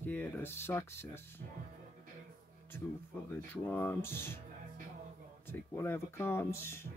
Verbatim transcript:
get a success. Two for the drums. Take whatever comes.